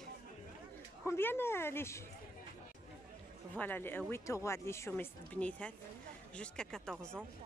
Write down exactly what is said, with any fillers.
Combien les choux? Voilà, huit euros les choux, mes benites, jusqu'à quatorze ans.